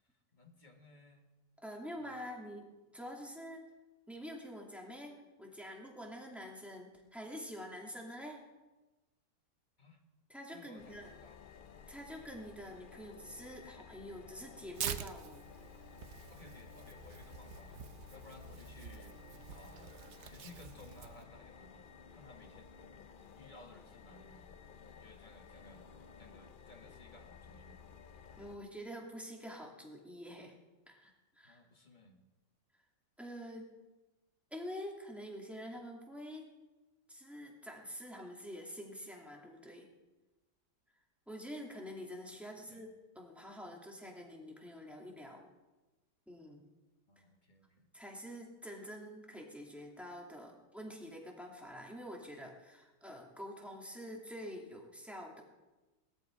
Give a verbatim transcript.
难讲诶。呃，没有吗？你主要就是你没有听我讲咩？我讲，如果那个男生还是喜欢男生的嘞，啊，他就跟你这样我要怎样知的，道他就跟你的女朋友只是好朋友，只是姐妹罢了。？OK OK OK，我有一个方法，要不然我就去啊、先去跟踪那那那个男的，看他每天遇到的人是哪些人。我觉得这样的这样的这样的这样的是一个好主意。我觉得不是一个好主意耶。啊，不是咩？呃，因为可能有些人他们不会就是展示他们自己的形象嘛，对不对？我觉得可能你真的需要就 OK，是嗯，好好的坐下来跟你女朋友聊一聊，嗯，啊 OK OK，才是真正可以解决到的问题的一个办法啦。因为我觉得呃，沟通是最有效的。